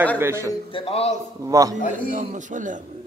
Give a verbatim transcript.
वाह।